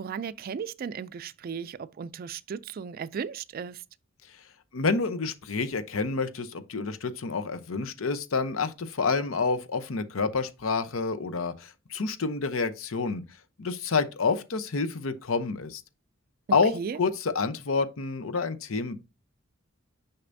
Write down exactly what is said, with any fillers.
Woran erkenne ich denn im Gespräch, ob Unterstützung erwünscht ist? Wenn du im Gespräch erkennen möchtest, ob die Unterstützung auch erwünscht ist, dann achte vor allem auf offene Körpersprache oder zustimmende Reaktionen. Das zeigt oft, dass Hilfe willkommen ist. Auch Okay. kurze Antworten oder ein Themen